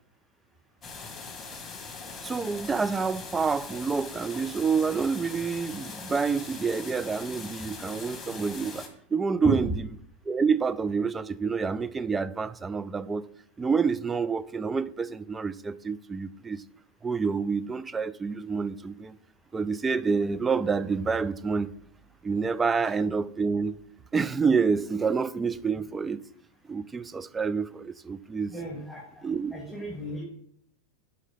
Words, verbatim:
So that's how powerful love can be. So I don't really buy into the idea that maybe you can win somebody over. Even though in the early part of the relationship, you know, you're making the advance and all of that, but you know, when it's not working or when the person is not receptive to you, please go your way. Don't try to use money to win, because they say the love that they buy with money, you never end up paying. Yes, you cannot finish paying for it. You will keep subscribing for it. So please,